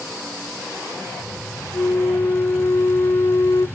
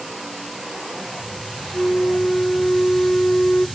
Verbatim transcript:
(no speech)